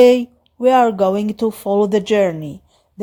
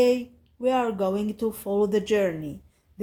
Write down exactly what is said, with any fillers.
Today we are going to follow the journey.